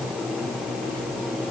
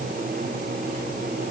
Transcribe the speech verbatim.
(no speech)